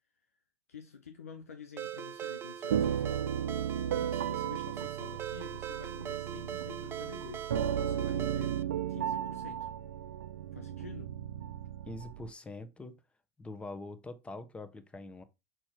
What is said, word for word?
Que isso, o que, que o banco está dizendo para você ali quando você usa o saldo? Se você deixar o seu saldo aqui, você vai render cem por cento do seu R D. Você vai render quinze por cento. Faz sentido? quinze por cento do valor total que eu aplicar em um,